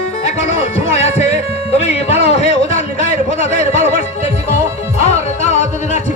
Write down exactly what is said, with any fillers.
এখনো সময় আছে, তুমি বলো হে উজান গায়ের ভোদাদের ভালোবাসতে শিখো, আর তা যদি না